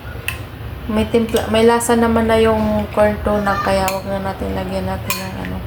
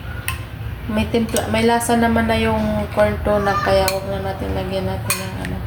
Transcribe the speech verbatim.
May timpla, may lasa naman na yung corn tuna, kaya wag na natin lagyan natin ng ano.